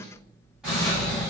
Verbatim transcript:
(no speech)